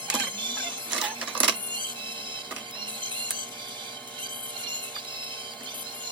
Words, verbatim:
(no speech)